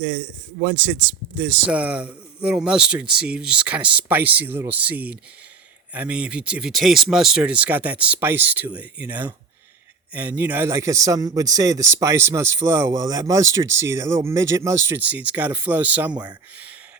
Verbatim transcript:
the once it's this uh, little mustard seed, just kind of spicy little seed. I mean, if you if you taste mustard, it's got that spice to it, you know. And you know, like as some would say, the spice must flow. Well, that mustard seed, that little midget mustard seed's got to flow somewhere.